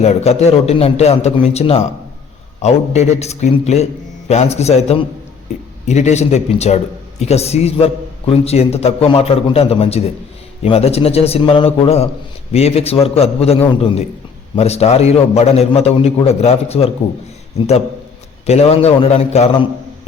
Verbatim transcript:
కథే రొటీన్ అంటే అంతకు మించిన అవుట్ డేటెడ్ స్క్రీన్ ప్లే ఫ్యాన్స్కి సైతం ఇరిటేషన్ తెప్పించాడు. ఇక సీజ్ వర్క్ గురించి ఎంత తక్కువ మాట్లాడుకుంటే అంత మంచిదే. ఈ మధ్య చిన్న చిన్న సినిమాలలో కూడా విఎఫ్ఎక్స్ వర్క్ అద్భుతంగా ఉంటుంది. మరి స్టార్ హీరో బడ నిర్మాత ఉండి కూడా గ్రాఫిక్స్ వర్క్ ఇంత పేలవంగా ఉండడానికి కారణం